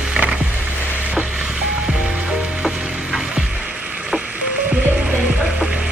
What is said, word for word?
(no speech)